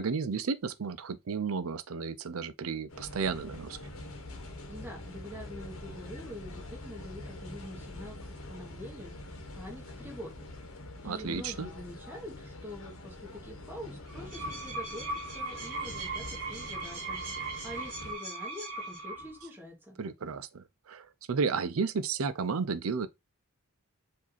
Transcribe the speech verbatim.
Организм действительно сможет хоть немного восстановиться даже при постоянной нагрузке? Да, регулярные перерывы действительно дают организму сигнал к восстановлению, а не к тревожности. И Отлично. многие замечают, что вот после таких пауз проще сосредоточиться и возвращаться к своим задачам, а риск выгорания в таком случае снижается. Прекрасно. Смотри, а если вся команда делает